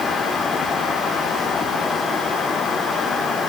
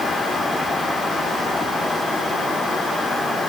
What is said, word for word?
(no speech)